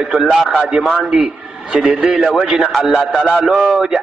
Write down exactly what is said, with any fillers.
بیت الله خادمان دي چې د دې له وجې نه الله تعالی لوی